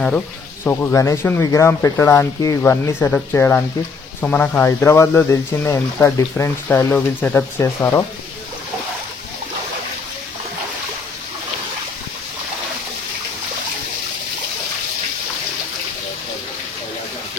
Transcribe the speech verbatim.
So ఒక గణేశుని విగ్రహం పెట్టడానికి ఇవన్నీ సెటప్ చేయడానికి సో మనకు హైదరాబాద్లో తెలిసిందే ఎంత డిఫరెంట్ స్టైల్లో వీళ్ళు సెటప్ చేస్తారో.